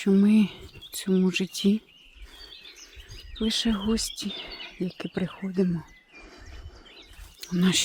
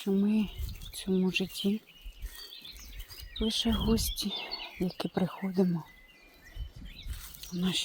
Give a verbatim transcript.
що ми в цьому житті лише гості, які приходимо в наші